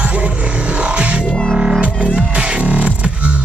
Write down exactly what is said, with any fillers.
(no speech)